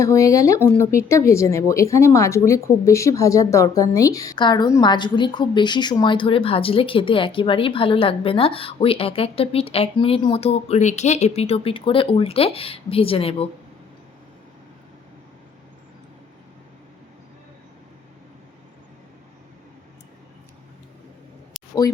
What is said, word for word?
হয়ে গেলে অন্য পিঠটা ভেজে নেব। এখানে মাছগুলি খুব বেশি ভাজার দরকার নেই, কারণ মাছগুলি খুব বেশি সময় ধরে ভাজলে খেতে একেবারেই ভালো লাগবে না। ওই এক একটা পিঠ এক মিনিট মতো রেখে এপিট ওপিট করে উল্টে ভেজে নেব। ওই